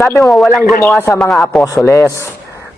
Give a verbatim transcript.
Sabi mo, walang gumawa sa mga apostoles.